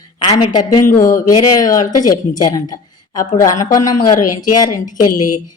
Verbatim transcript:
ఆమె డబ్బింగ్ వేరే వాళ్ళతో చేపించారంట. అప్పుడు అన్నపూర్ణమ్మ గారు ఎన్టీఆర్ ఇంటికి వెళ్ళి